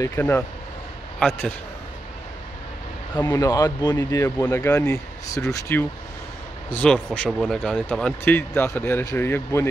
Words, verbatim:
كنا عتر هەموو نەوعات بۆنی لێیە بۆنەکانی سروشتی و زۆر خۆشە بۆنەکانی. تەبعاً تێی داخل ئێرەشەوە یەک بۆنێک